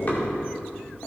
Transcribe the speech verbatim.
(no speech)